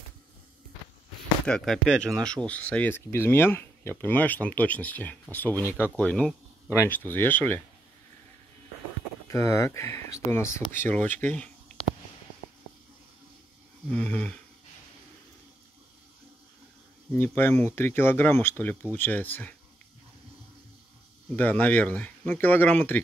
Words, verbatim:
Так, опять же нашелся советский безмен. Я понимаю, что там точности особо никакой. Ну, раньше-то взвешивали. Так, что у нас с фокусировочкой? Угу. Не пойму, три килограмма, что ли, получается? Да, наверное. Ну, килограмма три.